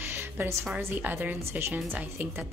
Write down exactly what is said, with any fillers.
But as far as the other incisions, I think that